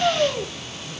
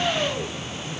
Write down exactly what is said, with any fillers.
(no speech)